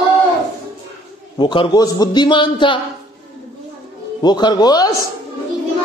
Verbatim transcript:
वो खरगोश बुद्धिमान था, वो खरगोश